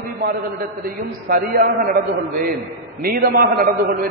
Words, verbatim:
மனைவிமார்களிடத்திலேயும் சரியாக நடந்து கொள்வேன், நீதமாக நடந்து கொள்வேன்